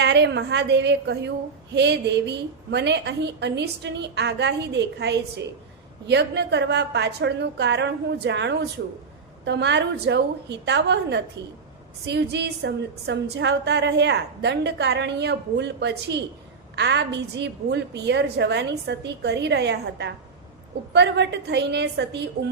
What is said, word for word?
ત્યારે મહાદેવે કહ્યું, હે દેવી, મને અહીં અનિષ્ટની આગાહી દેખાય છે. યજ્ઞ કરવા પાછળનું કારણ હું જાણું છું. તમારું જવું હિતાવહ નથી. શિવજી સમજાવતા રહ્યા, દંડકારણ્ય ભૂલ પછી આ બીજી ભૂલ પિયર જવાની સતી કરી રહ્યા હતા. ઉપરવટ થઈને સતી